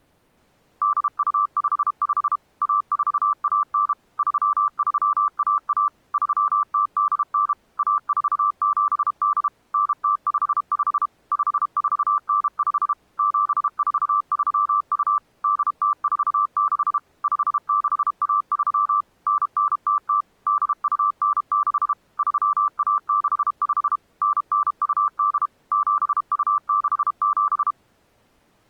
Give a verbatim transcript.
(no speech)